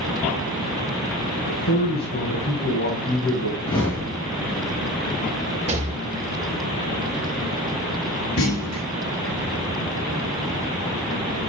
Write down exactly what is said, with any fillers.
Candy store, people walk eagerly.